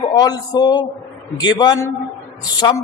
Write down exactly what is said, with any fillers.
also given some